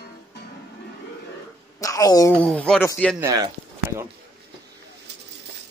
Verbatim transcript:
Oh, right off the end there. Hang on.